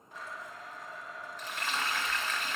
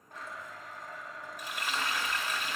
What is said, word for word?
(no speech)